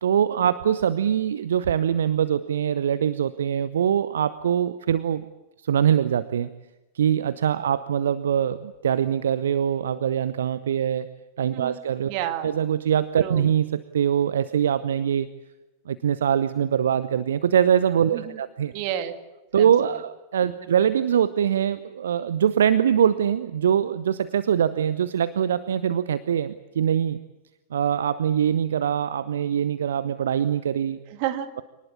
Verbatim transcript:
तो आपको सभी जो फैमिली मेंबर्स होते हैं, रिलेटिव्स होते हैं, वो आपको फिर वो सुनाने लग जाते हैं कि अच्छा आप मतलब अ, तैयारी नहीं कर रहे हो, आपका ध्यान कहाँ पे है, टाइम पास कर रहे हो, या ऐसा कुछ या कर ट्रू। नहीं सकते हो, ऐसे ही आपने ये इतने साल इसमें बर्बाद कर दिए हैं, कुछ ऐसा-ऐसा बोलने लग जाते हैं। यस, तो अ, एब्सोल्युटली। रिलेटिव्स होते हैं अ, जो फ्रेंड भी बोलते हैं, जो जो सक्सेस हो जाते हैं, जो सिलेक्ट हो जाते हैं, फिर वो कहते हैं कि नहीं अ, आपने ये नहीं करा, आपने ये नहीं करा, आपने पढ़ाई नहीं करी।